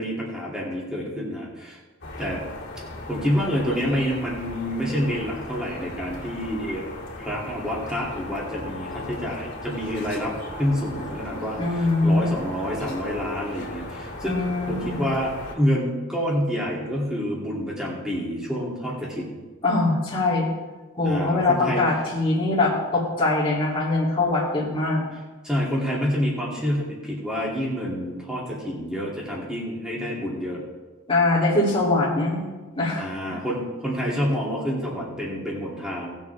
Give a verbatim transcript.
มีปัญหาแบบนี้เกิดขึ้นนะแต่ผมคิดว่าเออตัวนี้ไม่มันไม่ใช่เมนหลักเท่าไหร่ในการที่พระวัดพระหรือวัดจะมีค่าใช้จ่ายจะมีรายรับขึ้นสูงนะครับว่าร้อยสองร้อยสามร้อยล้านอะไรอย่างเงี้ยซึ่งผมคิดว่าเงินก้อนใหญ่ก็คือบุญประจำปีช่วงทอดกฐินอ๋อใช่โอ้เวลาประกาศทีนี่แบบตกใจเลยนะคะเงินเข้าวัดเยอะมากใช่คนไทยมันจะมีความเชื่อผิดๆว่ายิ่งเงินทอดกฐินเยอะจะทำยิ่งให้ได้บุญเยอะอ่าได้ขึ้นสวรรค์อ่าคนคนไทยชอบมองว่าขึ้นสวรรค์เป็นเป็นหนทาง